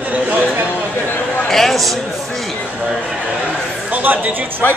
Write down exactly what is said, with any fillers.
Ass and feet. Hold on, did you try?